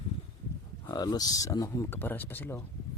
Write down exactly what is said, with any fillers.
Halos ano, magkapares pa sila oh.